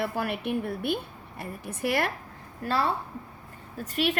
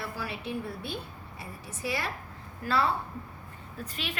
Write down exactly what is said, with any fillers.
upon eighteen will be as it is here. Now the three